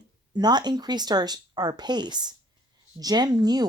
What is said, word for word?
not increased our, our pace. Jem knew